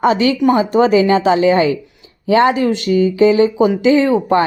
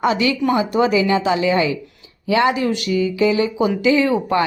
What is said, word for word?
अधिक महत्त्व देण्यात आले आहे. या दिवशी केले कोणतेही उपाय